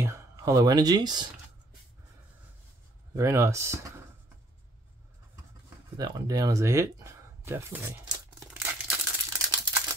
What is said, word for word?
Hollow Energies. Very nice. Put that one down as a hit, definitely.